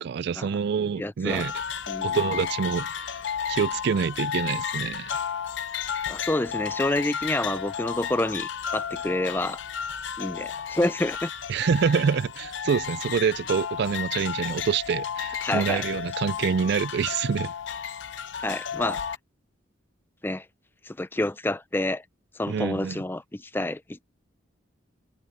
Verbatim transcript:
か。じゃあそのね、お友達も気をつけないといけないですね。そうですね、将来的にはまあ僕のところに待ってくれればいいんで。そうですね、そこでちょっとお金もチャリンちゃんに落としてもらえるような関係になるといいですね。はい、はい、まあ、ね、ちょっと気を使って、その友達も行きたい、うん